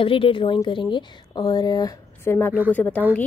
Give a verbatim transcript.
everyday drawing करेंगे और फिर मैं आप लोगों से बताऊंगी